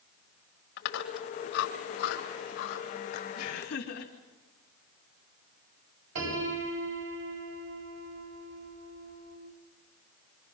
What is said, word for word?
(no speech)